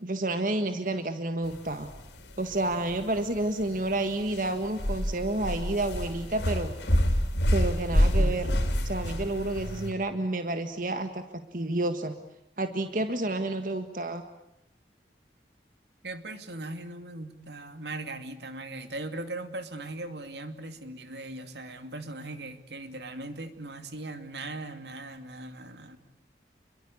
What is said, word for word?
El personaje de Inesita a mí casi no me gustaba. O sea, a mí me parece que esa señora ahí da unos consejos ahí de abuelita, pero, pero que nada que ver. O sea, a mí te lo juro que esa señora me parecía hasta fastidiosa. ¿A ti qué personaje no te gustaba? ¿Qué personaje no me gustaba? Margarita, Margarita, yo creo que era un personaje que podían prescindir de ella, o sea, era un personaje que, que literalmente no hacía nada, nada, nada, nada, nada.